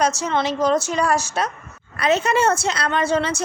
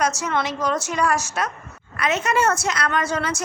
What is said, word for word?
পাচ্ছেন অনেক বড় ছিল হাঁসটা। আর এখানে হচ্ছে আমার জন্য